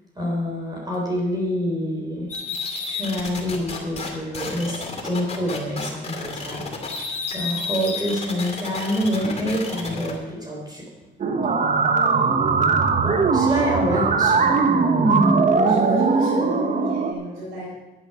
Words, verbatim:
呃，奥地利匈牙利就是东部的那三个国家，然后之前在慕尼黑待的比较久。西班牙我也很喜欢。